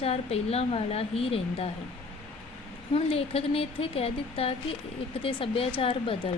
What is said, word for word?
ਚਾਰ ਪਹਿਲਾਂ ਵਾਲਾ ਹੀ ਰਹਿੰਦਾ ਹੈ। ਹੁਣ ਲੇਖਕ ਨੇ ਇੱਥੇ ਕਹਿ ਦਿੱਤਾ ਕਿ ਇੱਕ ਤਾਂ ਸੱਭਿਆਚਾਰ ਬਦਲ